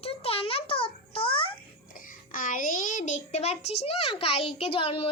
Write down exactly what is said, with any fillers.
তো কেন তোর তো আরে দেখতে পাচ্ছিস না কালকে জন্ম